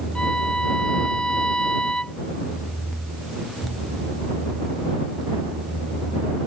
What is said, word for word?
(no speech)